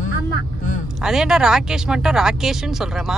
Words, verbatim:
அదేண்டா ராகேஷ் மட்டும் ராகேஷ்னு சொல்றேமா?